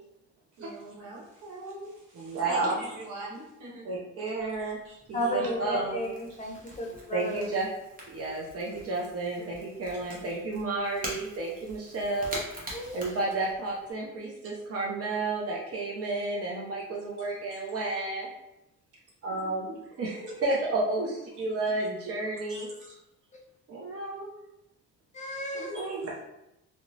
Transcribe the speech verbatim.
Bye everyone. Take care. Have a good day. Thank you for Thank you, Jess. Yes, thank you, Jocelyn. Thank you, Caroline. Thank you, Mari. Thank you, Michelle. Everybody that popped in, Priestess Carmel that came in and her mic wasn't working. When um, oh, Sheila and Journey.